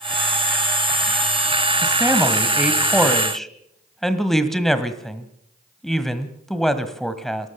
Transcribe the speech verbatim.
The family ate porridge and believed in everything, even the weather forecast.